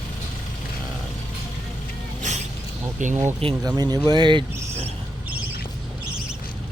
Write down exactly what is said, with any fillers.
walking walking kami ni Bird.